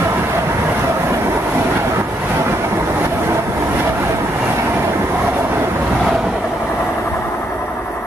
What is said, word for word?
(no speech)